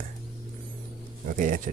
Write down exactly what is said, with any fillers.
Oke ya,